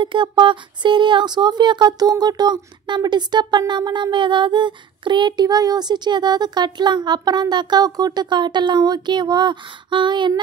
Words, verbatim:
இருக்குப்பா. சரி அவங்க சோஃபியாக்கா தூங்கட்டும், நம்ம டிஸ்டர்ப் பண்ணாமல் நம்ம ஏதாவது க்ரியேட்டிவாக யோசித்து ஏதாவது கட்டலாம். அப்புறம் அந்த அக்காவை கூப்பிட்டு காட்டலாம். ஓகேவா? என்ன